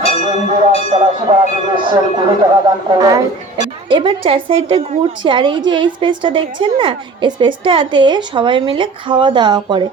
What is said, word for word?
আর এবার চার সাইডটা ঘুরছি, আর এই যে এই স্পেসটা দেখছেন না, এই স্পেসটাতে সবাই মিলে খাওয়া দাওয়া করে।